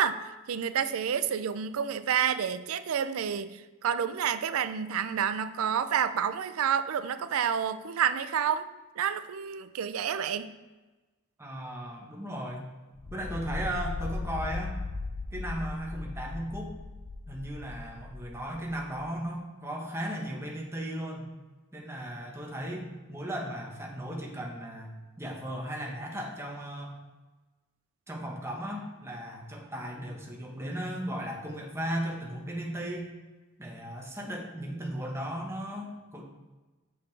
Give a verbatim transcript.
thì người ta sẽ sử dụng công nghệ pha để chết thêm. Thì có đúng là cái bàn thắng đó nó có vào bóng hay không, lúc nó có vào khung thành hay không, đó nó cũng kiểu vậy á bạn. À, đúng rồi. Bữa nay tôi thấy ờ, tôi có coi á, cái năm ờ, hai không một tám World Cup, hình như là mọi người nói cái năm đó nó có khá là nhiều penalty luôn, nên là tôi thấy mỗi lần mà phạm lỗi chỉ cần là giả vờ hay là đá thật trong ờ, trong vòng cấm á, là trọng tài đều sử dụng đến ờ, gọi là công nghệ va trong tình huống penalty để ờ, xác định những tình huống đó nó